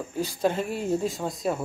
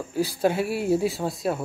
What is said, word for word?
इस तरह की यदि समस्या हो